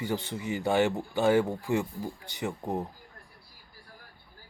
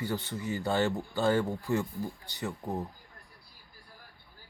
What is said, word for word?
접속이 나의, 나의 목표치였고